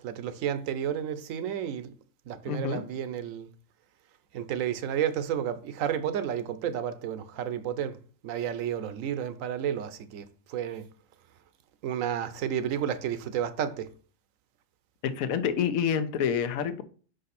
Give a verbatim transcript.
la trilogía anterior en el cine y las primeras uh-huh. las vi en el en televisión abierta en su época. Y Harry Potter la vi completa. Aparte, bueno, Harry Potter me había leído los libros en paralelo, así que fue una serie de películas que disfruté bastante. Excelente. Y, y entre Harry Potter